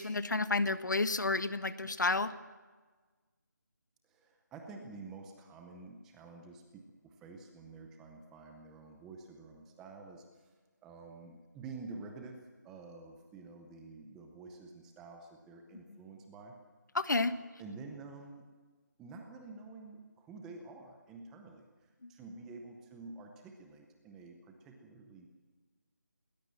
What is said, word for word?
when they're trying to find their voice or even like their style? I think the most common challenges people face when they're trying to find their own voice or their own style is um, being derivative of you know the the voices and styles that they're influenced by, Okay. and then um, not really knowing who they are internally to be able to articulate in a particularly